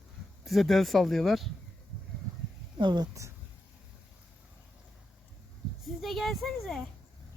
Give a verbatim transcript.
Bize del sallıyorlar. Evet. Siz de gelsenize.